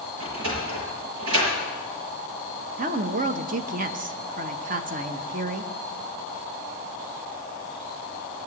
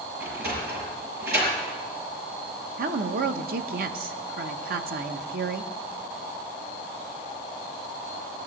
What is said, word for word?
How in the world did you guess? Cried Kotzai in a fury.